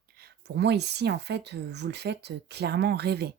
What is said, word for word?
Pour moi ici, en fait, heu, vous le faites, heu, clairement rêver.